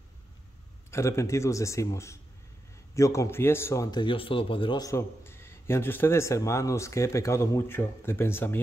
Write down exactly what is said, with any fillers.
Arrepentidos decimos: yo confieso ante Dios Todopoderoso y ante ustedes, hermanos, que he pecado mucho de pensamiento,